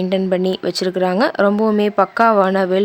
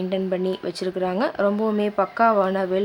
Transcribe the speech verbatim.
Maintain பண்ணி வச்சுருக்குறாங்க. ரொம்பவுமே பக்காவான வெல்